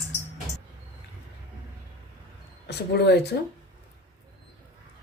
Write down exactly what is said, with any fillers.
असं बुडवायचं.